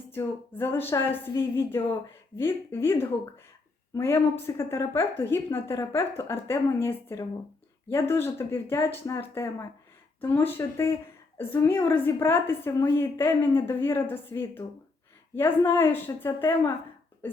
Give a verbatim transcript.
залишаю свій відео від, відгук моєму психотерапевту, гіпнотерапевту Артему Нестерову. Я дуже тобі вдячна, Артеме, тому що ти зумів розібратися в моїй темі недовіра до світу. Я знаю, що ця тема